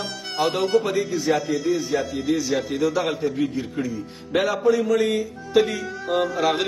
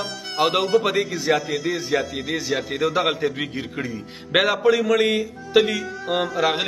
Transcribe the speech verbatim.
او دا اوبه په دې کې زیاتېدې زیاتېدې زیاتېدې او دغلته دوی ګیر کړي دي بیا دا پړی مړی تلي راغلي